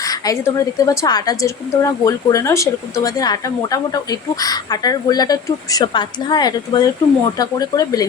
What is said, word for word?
এই যে তোমরা দেখতে পাচ্ছ আটা যেরকম তোমরা গোল করে নাও সেরকম তোমাদের আটা মোটা মোটা একটু আটার গোলাটা একটু পাতলা হয়, এটা তোমাদের একটু মোটা করে করে বেলে